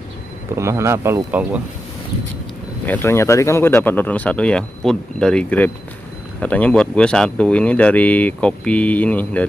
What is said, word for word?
Perumahan apa lupa gua. Meternya tadi kan gue dapat order satu ya, put dari Grab. Katanya buat gue satu ini dari kopi ini dari